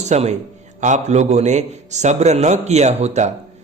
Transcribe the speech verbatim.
समय आप लोगों ने सब्र न किया होता